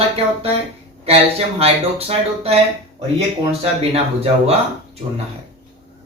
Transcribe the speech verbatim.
क्या होता है, कैल्शियम हाइड्रोक्साइड होता है और ये कौन सा बिना बुझा हुआ चूना है।